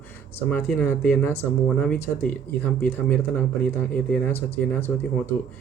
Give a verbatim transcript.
สมาธินาเตนะสมโมนะวิชติอิทัมปิธัมเมรตนังปณิตังเอเตนะสัจเจนะสุติโหตุ